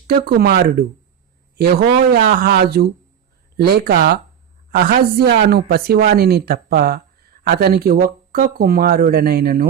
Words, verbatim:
పెద్ద కుమారుడు యెహోయాహాజు లేక అహజ్యా అను పసివానిని తప్ప అతనికి ఒక్క కుమారుడనైనను